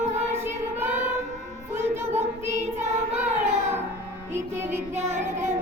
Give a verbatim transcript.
शिवबा फुलतो भक्तीचा माळा, इथे विज्ञान